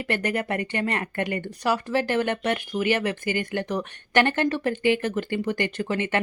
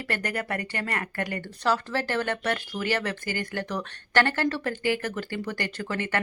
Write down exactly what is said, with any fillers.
పెద్దగా పరిచయమే అక్కర్లేదు. సాఫ్ట్వేర్ డెవలపర్ సూర్య వెబ్ సిరీస్లతో తనకంటూ ప్రత్యేక గుర్తింపు తెచ్చుకొని తన